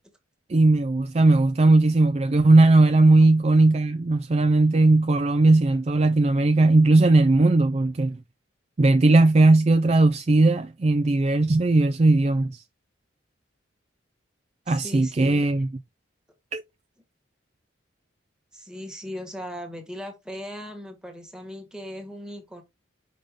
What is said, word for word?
Y me gusta, me gusta muchísimo. Creo que es una novela muy icónica, no solamente en Colombia, sino en toda Latinoamérica, incluso en el mundo, porque Betty la Fea ha sido traducida en diversos, diversos idiomas. Sí, Así sí, que sí, sí, o sea, Betty la Fea me parece a mí que es un icono.